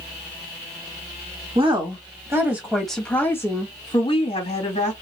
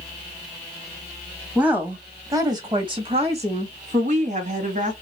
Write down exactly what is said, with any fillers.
Well, that is quite surprising, for we have had a